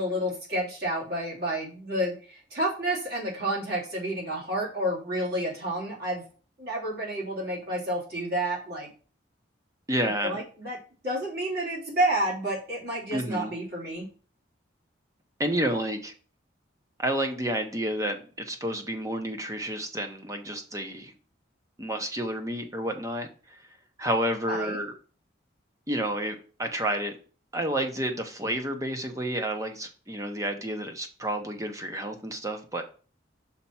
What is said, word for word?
a little sketched out by by the toughness and the context of eating a heart or really a tongue. I've never been able to make myself do that. Like, Yeah. like that doesn't mean that it's bad, but it might just not Mhm. be for me. And, you know, like, I like the idea that it's supposed to be more nutritious than, like, just the muscular meat or whatnot. Right. However, you know, it I tried it. I liked it, the flavor, basically. I liked, you know, the idea that it's probably good for your health and stuff, but